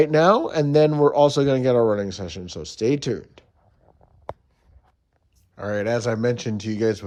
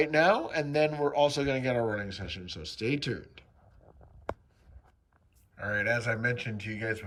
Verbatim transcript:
right now, and then we're also going to get our running session, so stay tuned. All right, as I mentioned to you guys